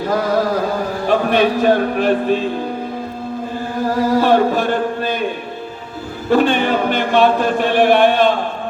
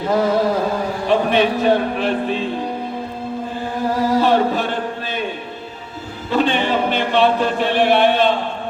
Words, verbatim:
अपने चरण रच दी और भरत ने उन्हें अपने माथे से लगाया।